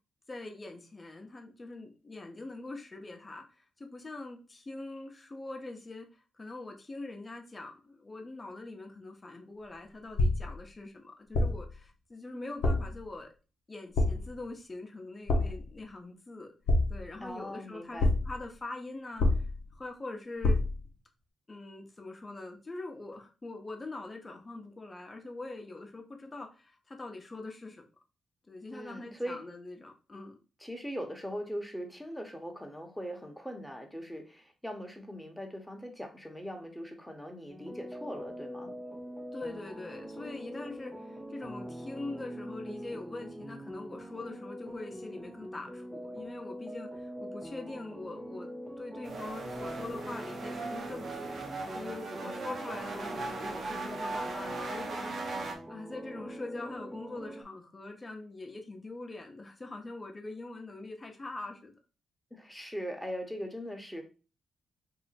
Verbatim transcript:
在眼前，它就是眼睛能够识别它，就不像听说这些，可能我听人家讲，我脑子里面可能反应不过来，它到底讲的是什么，就是我就是没有办法在我眼前自动形成那那那行字，对，然后有的时候它它的发音呢，或或者是。嗯，怎么说呢？就是我我我的脑袋转换不过来，而且我也有的时候不知道他到底说的是什么。对，就像刚才讲的那种，嗯。嗯其实有的时候就是听的时候可能会很困难，就是要么是不明白对方在讲什么，要么就是可能你理解错了，对吗？对对对，所以一旦是这种听的时候理解有问题，那可能我说的时候就会心里面更打怵，因为我毕竟我不确定我我对对方所说的话理解是不是正确，因为我说出来的东西可能我是真的答案，啊，在这种社交还有工作的场合，这样也也挺丢脸的，就好像我这个英文能力太差似的。是，哎呀，这个真的是。